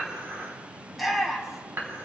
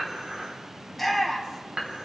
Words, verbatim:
Ass